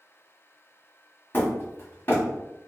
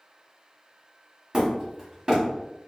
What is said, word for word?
(no speech)